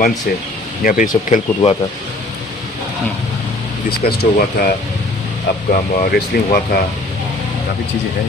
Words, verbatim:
One से यहाँ पे सब खेल कूद हुआ था, डिस्कस हुआ था, आपका रेसलिंग हुआ था, काफ़ी चीज़ें हैं।